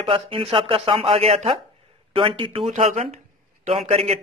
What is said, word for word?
पास इन सब का सम आ गया था बाईस हज़ार। तो हम करेंगे